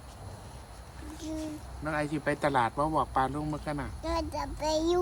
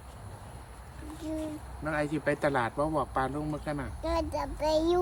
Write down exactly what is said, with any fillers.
น้องไอจะไปตลาดว่าบอกปลาลุงเมื่อกันน่ะก็จะไปอยู่